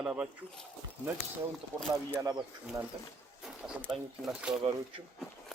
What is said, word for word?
ያላባችሁ ነጭ ሳይሆን ጥቁር ላብ ያላባችሁ እናንተ አሰልጣኞችና አስተባባሪዎችም